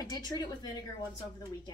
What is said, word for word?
I did treat it with vinegar once over the weekend.